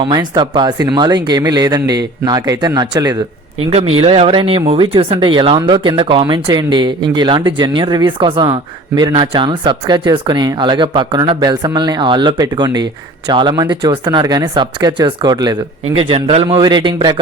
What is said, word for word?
Romance తప్ప సినిమాలో ఇంకేమీ లేదండి, నాకైతే నచ్చలేదు. ఇంకా మీలో ఎవరైనా ఈ మూవీ చూస్తుంటే ఎలా ఉందో కింద కామెంట్ చేయండి. ఇంక ఇలాంటి జెన్యూన్ రివ్యూస్ కోసం మీరు నా ఛానల్ సబ్స్క్రైబ్ చేసుకుని అలాగే పక్కనున్న బెల్ సింబల్ని ఆల్లో పెట్టుకోండి. చాలా మంది చూస్తున్నారు కానీ సబ్స్క్రైబ్ చేసుకోవట్లేదు. ఇంకా జనరల్ మూవీ రేటింగ్ ప్రకారం